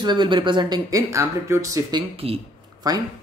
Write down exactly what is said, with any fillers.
we will be representing in amplitude shifting key. Fine.